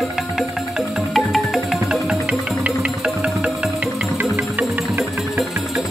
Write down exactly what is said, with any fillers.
(no speech)